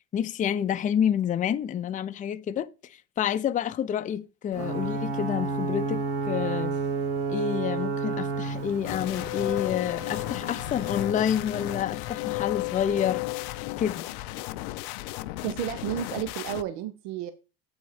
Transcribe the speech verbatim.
نفسي يعني ده حلمي من زمان إن أنا أعمل حاجة كده، فعايزة بقى آخُد رأيِك قولي لي كده بخبرتِك إيه ممكن أفتح إيه، أعمل إيه، أفتح أحسن أونلاين والّا أفتح محل صغير كده؟ بُصّي لأ خلّيني أسألِك الأول أنتِ